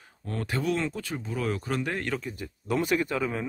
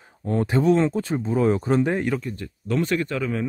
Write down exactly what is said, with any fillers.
어, 대부분 꽃을 물어요. 그런데 이렇게 이제 너무 세게 자르면